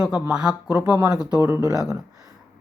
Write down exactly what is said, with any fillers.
ఒక మహాకృప మనకు తోడుండులాగను.